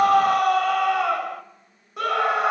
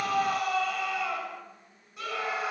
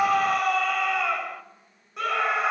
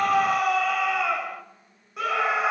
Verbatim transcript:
(no speech)